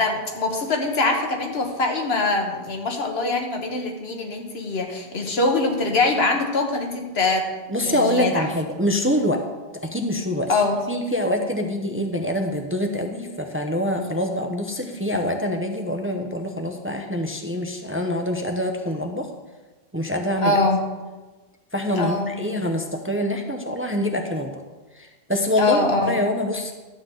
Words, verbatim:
مبسوطه ان انت عارفه كمان توفقي ما يعني ما شاء الله يعني ما بين الاثنين، ان انت الشغل وبترجعي يبقى عندك طاقه ان انت بصي اقول لك على حاجه، مش طول الوقت اكيد، مش طول الوقت. اه في في اوقات كده بيجي ايه البني ادم بيتضغط قوي، فاللي هو خلاص بقى بنفصل. في اوقات انا باجي بقول له بقول له خلاص بقى احنا مش ايه مش انا النهارده مش قادره ادخل المطبخ ومش قادره اعمل اكل، اه فاحنا النهارده اه ايه هنستقر ان احنا ان شاء الله هنجيب اكل من بره. بس والله اه والله يا اه رنا بص